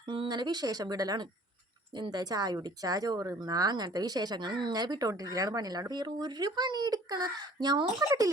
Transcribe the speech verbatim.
ഇങ്ങനെ വിശേഷം വിടലാണ്. എന്താ ചായ കുടിച്ചാ ചോറ് തിന്നാ അങ്ങനത്തെ വിശേഷങ്ങൾ ഇങ്ങനെ വിട്ടോണ്ടിരിക്കുകയാണ് പണിയില്ലാണ്ട് വേറെ ഒരു പണി എടുക്കണം ഞാൻ കണ്ടിട്ടില്ല.